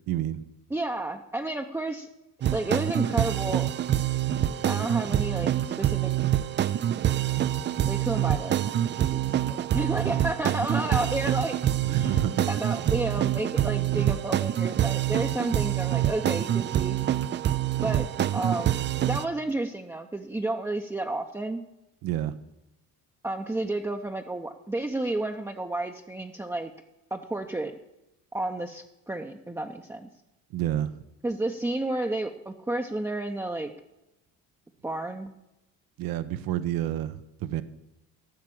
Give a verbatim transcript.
You mean? Yeah, I mean, of course, like it was incredible. I don't know how many like specific. Like who am I like? Like I'm not out here like about you know make it like being a filmmaker. Like there's some things I'm like okay, you can see, but um, that was interesting though because you don't really see that often. Yeah. Um, because it did go from like a basically it went from like a widescreen to like a portrait on the screen, if that makes sense. Yeah. Because the scene where they, of course, when they're in the like barn. Yeah, before the uh the van.